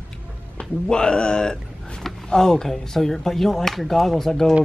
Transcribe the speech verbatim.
What? Oh, okay. So you're, but you don't like your goggles that go